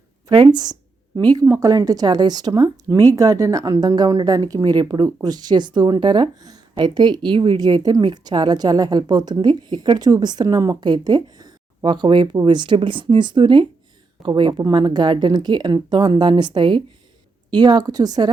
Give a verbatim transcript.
Friends, మీకు మొక్కలంటే చాలా ఇష్టమా? మీ గార్డెన్ అందంగా ఉండడానికి మీరు ఎప్పుడు కృషి చేస్తూ ఉంటారా? అయితే ఈ వీడియో అయితే మీకు చాలా చాలా హెల్ప్ అవుతుంది. ఇక్కడ చూపిస్తున్న మొక్క అయితే ఒకవైపు వెజిటబుల్స్ని ఇస్తూనే ఒకవైపు మన గార్డెన్కి ఎంతో అందాన్ని ఇస్తాయి. ఈ ఆకు చూసారా?